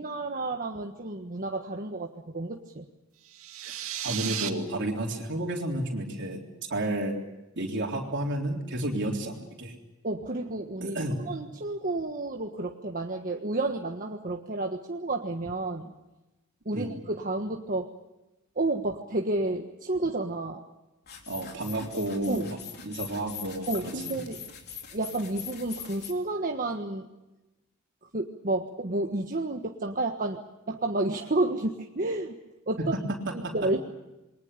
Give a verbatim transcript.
우리나라랑은 좀 문화가 다른 것 같아, 그건 그치? 아무래도 다르긴 하지. 한국에서는 좀 이렇게 잘 얘기가 하고 하면은 계속 이어지잖아, 이게. 어, 그리고 우리 한 번 친구로 그렇게 만약에 우연히 만나서 그렇게라도 친구가 되면 우리는 그 음, 다음부터 어, 막 되게 친구잖아. 어, 반갑고, 어, 막 인사도 하고, 어, 그렇지. 근데 약간 미국은 그 순간에만 그, 뭐, 뭐, 이중인격자인가? 약간, 약간 막 이런, 어떤, 느낌인지 알지?